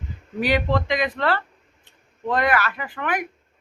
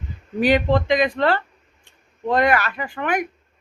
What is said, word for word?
মেয়ে পড়তে গেছিলো, পরে আসার সময়